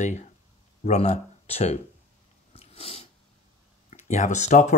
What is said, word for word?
the runner two. You have a stopper